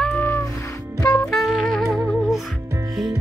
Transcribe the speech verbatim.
(no speech)